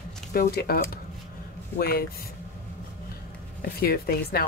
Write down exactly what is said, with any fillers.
build it up with a few of these. Now